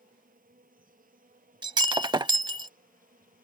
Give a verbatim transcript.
(no speech)